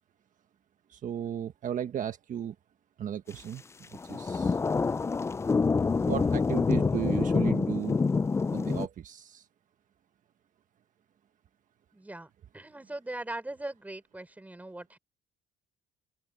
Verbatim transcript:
So I would like to ask you another question, which is, what activities do you usually do at the office? Yeah. So that that is a great question. You know what